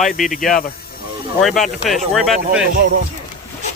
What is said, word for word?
might be together. Worry about the fish. Worry about the fish.